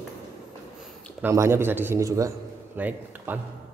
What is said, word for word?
Penambahannya bisa di sini juga naik depan.